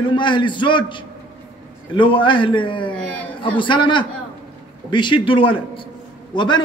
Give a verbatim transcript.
اللي هم اهل الزوج اللي هو اهل ابو سلمة بيشدوا الولد وبنوا